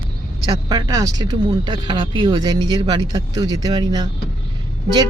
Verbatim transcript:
চাঁদপাড়াটা আসলে একটু মনটা খারাপই হয়ে যায়, নিজের বাড়ি থাকতেও যেতে পারি না। যে